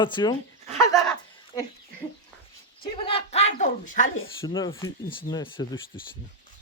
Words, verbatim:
Atıyorum. Kardana. Cebine kar dolmuş Ali. Şunlar içine düştü içine.